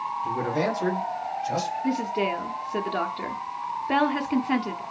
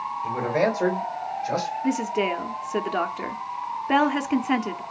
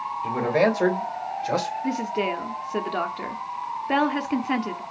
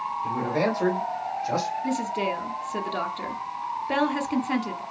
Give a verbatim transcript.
He would have answered, just... Missus Dale, said the doctor, Belle has consented.